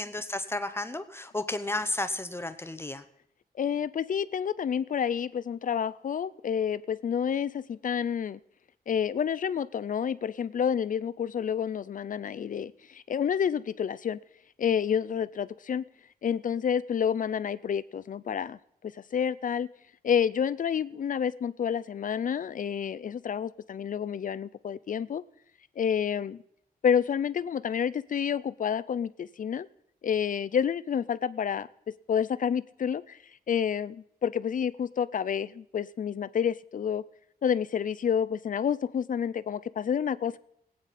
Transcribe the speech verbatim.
estás trabajando o qué más haces durante el día? Eh, pues sí, tengo también por ahí, pues, un trabajo, eh, pues, no es así tan, eh, bueno, es remoto, ¿no? Y, por ejemplo, en el mismo curso luego nos mandan ahí de, eh, uno es de subtitulación, eh, y otro de traducción. Entonces, pues, luego mandan ahí proyectos, ¿no? Para, pues, hacer tal. Eh, yo entro ahí una vez puntual a la semana, eh, esos trabajos, pues, también luego me llevan un poco de tiempo, em, pero usualmente, como también ahorita estoy ocupada con mi tesina, eh, ya es lo único que me falta para, pues, poder sacar mi título, eh, porque, pues sí, justo acabé, pues, mis materias y todo lo de mi servicio, pues, en agosto, justamente, como que pasé de una cosa.